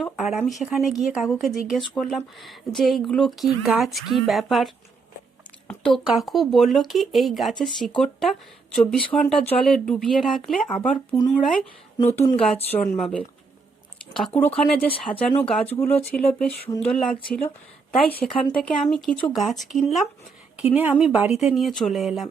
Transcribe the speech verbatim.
আর আমি সেখানে গিয়ে কাকুকে জিজ্ঞেস করলাম যে এইগুলো কি গাছ, কি ব্যাপার। তো কাকু বলল কি এই গাছের শিকড়টা চব্বিশ ঘন্টা জলে ডুবিয়ে রাখলে আবার পুনরায় নতুন গাছ জন্মাবে। কাকুর ওখানে যে সাজানো গাছগুলো ছিল বেশ সুন্দর লাগছিল, তাই সেখান থেকে আমি কিছু গাছ কিনলাম, কিনে আমি বাড়িতে নিয়ে চলে এলাম।